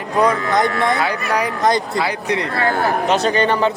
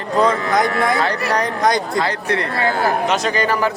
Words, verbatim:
four five nine five nine five three দর্শক এই number